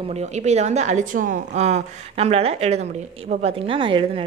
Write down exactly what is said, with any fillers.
முடியும். இப்போ இதை வந்து அழிச்சும் நம்மளால் எழுத முடியும். இப்போ பார்த்திங்கன்னா நான் எழுதின